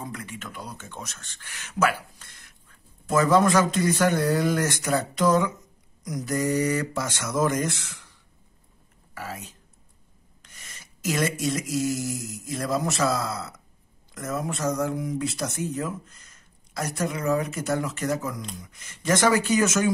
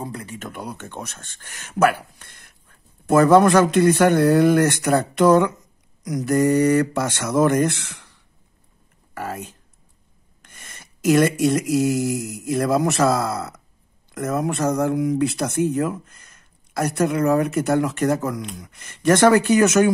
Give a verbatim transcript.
completito todo, qué cosas. Bueno, pues vamos a utilizar el extractor de pasadores. Ahí. Y le, y, y, y le vamos a le vamos a dar un vistacillo a este reloj a ver qué tal nos queda con... Ya sabéis que yo soy un